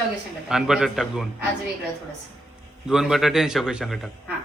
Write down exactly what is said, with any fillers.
आणि बटाटे टाक दोन, आज वेगळं थोडंसं, दोन बटाटे आणि शेवगा शेंगा टाक.